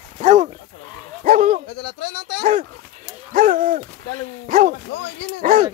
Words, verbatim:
¿Desde la truena antes? No, ahí viene.